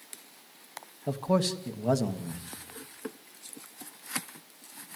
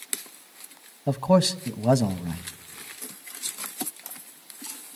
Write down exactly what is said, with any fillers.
Of course, it was all right.